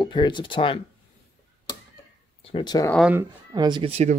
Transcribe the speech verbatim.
periods of time. It's going to turn it on, and as you can see, the